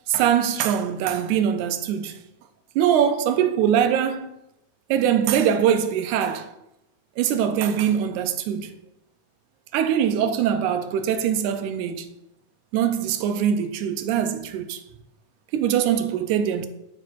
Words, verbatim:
sound strong than being understood. No, some people would rather let them let their voice be heard instead of them being understood. Arguing is often about protecting self-image, not discovering the truth. That's the truth. People just want to protect them